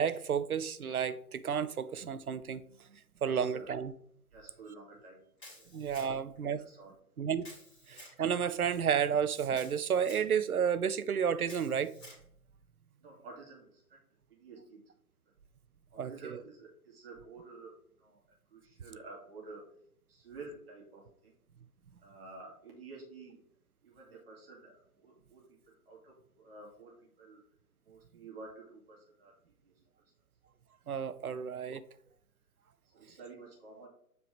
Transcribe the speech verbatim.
Lack focus, like they can't focus on something for a Yes, longer uh, time. yes, for a longer time. Yeah, my That's all. one, one of my friend had also had this. So it is uh, basically autism, right? No, autism is different. A D H D is different. Autism Okay. is a, is a more, uh, you know, a crucial, a more uh, severe type of thing. Uh, A D H D, even a person, uh, more, more people, out of uh, more people, mostly one to two person are A D H D persons. Uh, all right. So it's very much common.